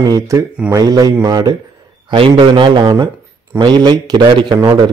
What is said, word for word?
மீத்து மயிலை மாடு ஐம்பது நாள் ஆன மயிலை கிடாரி கண்ணோடு